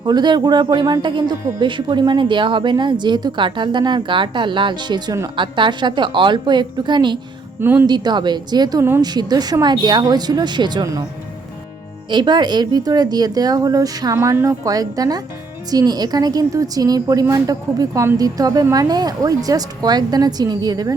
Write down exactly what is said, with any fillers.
হলুদের গুঁড়ার পরিমাণটা কিন্তু খুব বেশি পরিমাণে দেওয়া হবে না, যেহেতু কাঁঠাল দানার গাটা লাল সেজন্য। আর তার সাথে অল্প একটুখানি নুন দিতে হবে, যেহেতু নুন সিদ্ধর সময় দেওয়া হয়েছিল সেজন্য। এইবার এর ভিতরে দিয়ে দেওয়া হলো সামান্য কয়েক দানা চিনি। এখানে কিন্তু চিনির পরিমাণটা খুবই কম দিতে হবে, মানে ওই জাস্ট কয়েক দানা চিনি দিয়ে দেবেন।